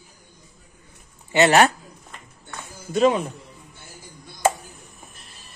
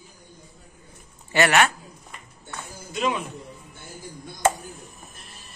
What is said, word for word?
ఎలా దూరం ఉండు.